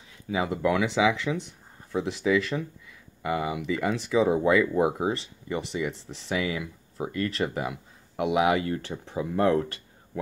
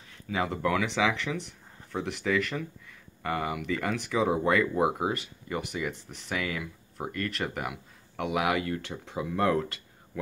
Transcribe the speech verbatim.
Now the bonus actions for the station, um, the unskilled or white workers, you'll see it's the same for each of them, allow you to promote